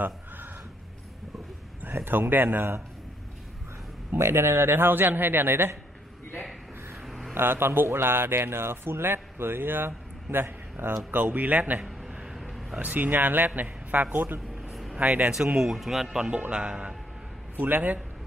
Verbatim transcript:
Hệ thống đèn mẹ đèn này là đèn halogen hay đèn ấy đấy? À, toàn bộ là đèn full led với đây cầu bi led này, xi nhan led này, pha cốt hay đèn sương mù, chúng ta toàn bộ là full led hết.